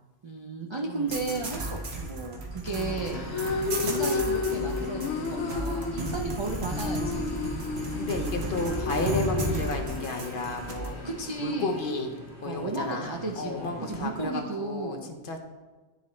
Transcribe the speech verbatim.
음, 아니 근데 할 수 없지 뭐. 그게 인간이 그렇게 만들어진 거면 인간이 벌을 받아야지. 근데 이게 또 과일에만 문제가 있는 게 아니라 뭐 그치. 물고기 뭐 어, 이런 거잖아. 다 되지. 어, 뭐. 다 그래갖고 진짜